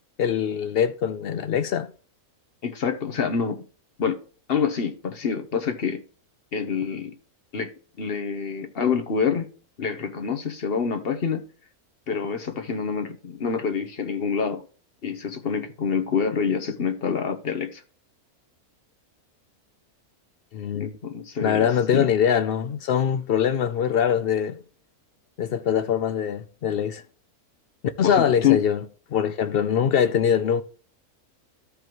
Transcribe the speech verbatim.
el L E D con el Alexa. Exacto, o sea, no, bueno, algo así, parecido. Pasa que el, le, le hago el Q R, le reconoce, se va a una página, pero esa página no me, no me redirige a ningún lado. Y se supone que con el Q R ya se conecta a la app de Alexa. Mm, la verdad no Entonces, tengo ni sí, idea, ¿no? Son problemas muy raros de, de estas plataformas de, de Alexa. No he o usado sea, Alexa tú, yo, por ejemplo, nunca he tenido Nu.